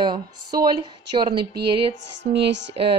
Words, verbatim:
соль, черный перец, смесь